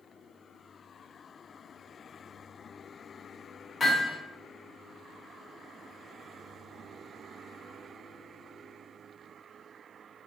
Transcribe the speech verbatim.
(no speech)